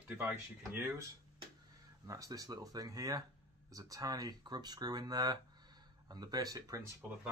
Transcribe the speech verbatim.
device you can use, and that's this little thing here. There's a tiny grub screw in there, and the basic principle of that